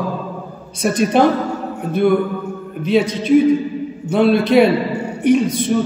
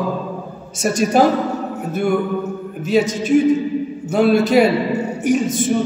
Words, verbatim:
Cet état de béatitude dans lequel il se